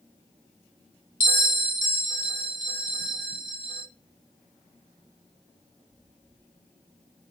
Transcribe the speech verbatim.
(no speech)